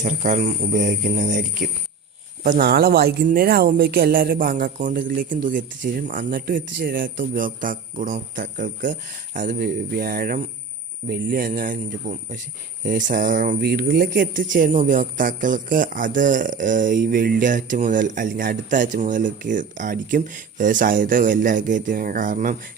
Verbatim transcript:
സർക്കാരും ഉപയോഗിക്കുന്നതായിരിക്കും. അപ്പം നാളെ വൈകുന്നേരം ആകുമ്പോഴേക്കും എല്ലാവരുടെ ബാങ്ക് അക്കൗണ്ടുകളിലേക്കും തുക എത്തിച്ചേരും. എന്നിട്ടും എത്തിച്ചേരാത്ത ഉപഭോക്താ ഗുണഭോക്താക്കൾക്ക് അത് വ്യാഴം വെള്ളി അങ്ങനെ പോകും. പക്ഷേ വീടുകളിലേക്ക് എത്തിച്ചേരുന്ന ഉപഭോക്താക്കൾക്ക് അത് ഈ വെള്ളിയാഴ്ച മുതൽ അല്ലെങ്കിൽ അടുത്ത ആഴ്ച മുതലൊക്കെ ആയിരിക്കും സാധ്യത എല്ലാവർക്കും എത്തിയാണ്. കാരണം